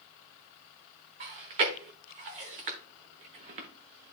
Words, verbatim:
(no speech)